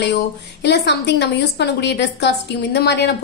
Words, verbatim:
இல்ல சம்திங் நம்ம யூஸ் பண்ணக்கூடிய ட்ரெஸ் காஸ்டியூம் இந்த மாதிரியான